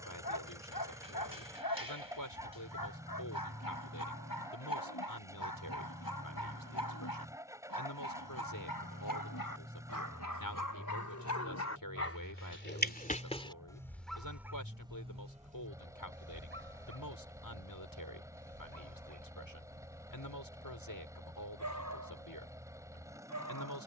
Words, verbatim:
cried the illusionist impatiently. "It is unquestionably the most bold and calculating, the most unmilitary, if I may use the expression, and the most prosaic of all the peoples of the earth. Now the people which is thus carried away by the illusions of glory is unquestionably the most cold and calculating, the most unmilitary, if I may use the expression, and the most prosaic of all the peoples of the earth, and the most